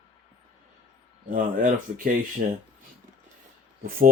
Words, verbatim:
uh, edification before